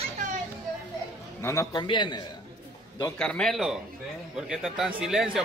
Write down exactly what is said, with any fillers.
No nos conviene, ¿verdad? Don Carmelo, ¿por qué está tan silencio?